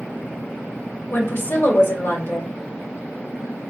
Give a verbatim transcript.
When Priscilla was in London